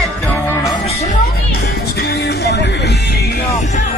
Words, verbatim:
don't understand. Still you wonder.